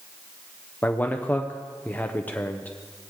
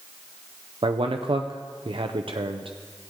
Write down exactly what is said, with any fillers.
By one o'clock we had returned.